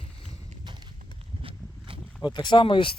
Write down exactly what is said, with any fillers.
От так само і